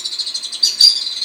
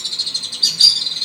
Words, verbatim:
(no speech)